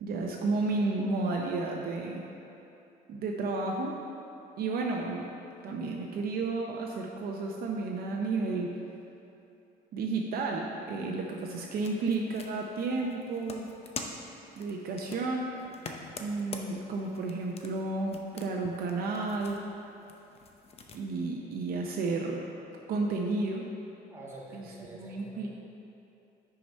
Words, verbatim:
Ya es como mi modalidad de, de trabajo. Y bueno, también he querido hacer cosas también a nivel digital. Eh, lo que pasa es que implica tiempo, dedicación, mm, como por ejemplo crear un canal y, y hacer contenido. Also kannst du das Eso implica.